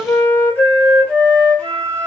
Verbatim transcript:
(no speech)